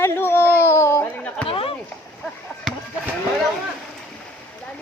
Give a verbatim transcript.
Halo.